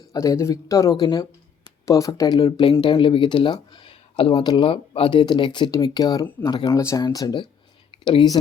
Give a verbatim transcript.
അതായത് Victor റോക്കിന് perfect ആയിട്ടുള്ള ഒരു പ്ലേയിങ് ടൈം ലഭിക്കത്തില്ല. അതുമാത്രമല്ല അദ്ദേഹത്തിൻ്റെ എക്സിറ്റ് മിക്കവാറും നടക്കാനുള്ള ചാൻസ് ഉണ്ട്. റീസൺ